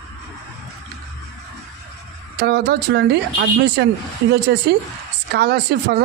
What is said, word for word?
తర్వాత చూడండి అడ్మిషన్, ఇది వచ్చేసి స్కాలర్షిప్ ఫర్